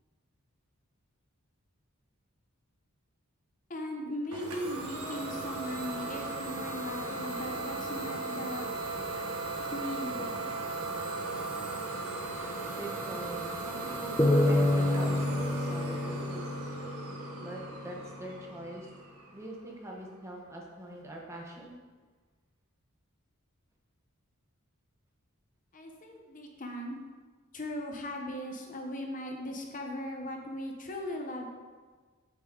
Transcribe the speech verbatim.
And maybe making summer needed overnight by flexible the clean Because some people prefer quiet houses over routine, but that's their choice. Do you think hobbies help us find our passion? I think they can. Through hobbies, uh, we might discover what we truly love